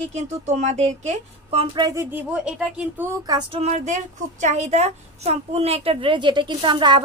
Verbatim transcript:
কিন্তু তোমাদেরকে কম প্রাইসে দিব। এটা কিন্তু কাস্টমারদের খুব চাহিদা সম্পূর্ণ একটা ড্রেস, যেটা কিন্তু আমরা